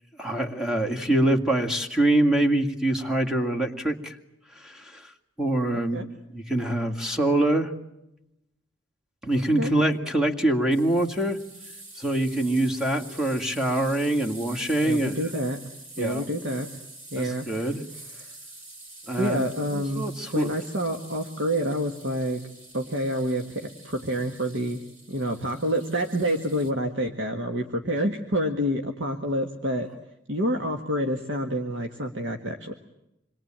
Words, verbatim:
Hy uh, if you live by a stream, maybe you could use hydroelectric, or, um, Okay. you can have solar. You can Mhm. collect collect your rainwater, so you can use that for showering and Yeah, washing, we do and that. Yeah, we yeah, do that. that's Yeah. good. Yeah, And also um, it's when I wo saw off grid, I was like, okay, are we ap- preparing for the, you know, apocalypse? That's basically what I think of. Are we preparing for the apocalypse? But your off grid is sounding like something I could actually